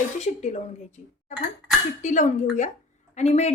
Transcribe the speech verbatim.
शिट्टी लावून घ्यायची. आपण शिट्टी लावून घेऊया आणि